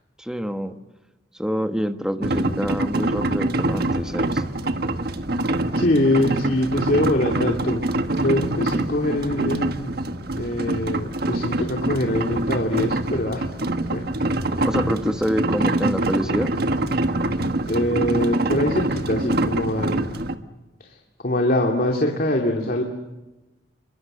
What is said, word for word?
Sí, no. So, y entras música muy rápido, solamente seis. Sí, sí, no se demora tanto. Pues, pues sí, coger el, el, eh, pues sí toca coger ahí el montador y eso, pero O sea, pero tú estás bien como que en la felicidad. eh, por ahí cerquita, así como al, como al lado, más cerca de Ayuelos al,